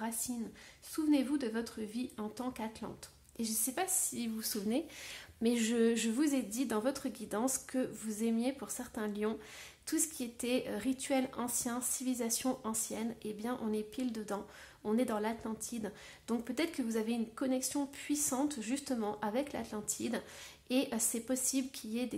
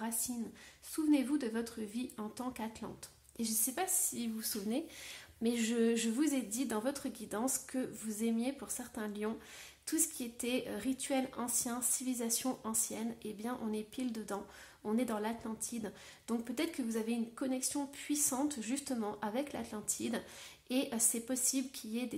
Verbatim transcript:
racines. Souvenez-vous de votre vie en tant qu'Atlante. Et je ne sais pas si vous vous souvenez, mais je, je vous ai dit dans votre guidance que vous aimiez pour certains lions tout ce qui était rituel ancien, civilisation ancienne. Eh bien, on est pile dedans. On est dans l'Atlantide. Donc peut-être que vous avez une connexion puissante justement avec l'Atlantide. Et c'est possible qu'il y ait des